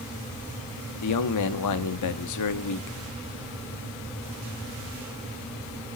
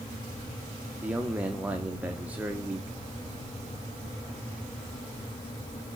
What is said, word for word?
The young man lying in bed was very weak.